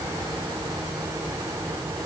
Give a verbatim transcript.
(no speech)